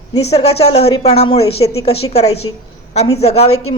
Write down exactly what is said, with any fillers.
निसर्गाच्या लहरीपणामुळे शेती कशी करायची, आम्ही जगावे की